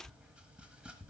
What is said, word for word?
(no speech)